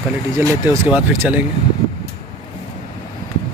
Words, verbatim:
पहले डीजल लेते हैं, उसके बाद फिर चलेंगे।